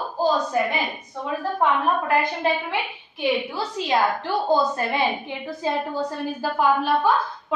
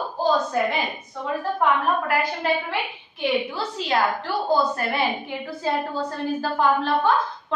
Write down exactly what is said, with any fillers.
O seven. So what is the formula of potassium dichromate? K two C r two O seven. K two C r two O seven is the formula for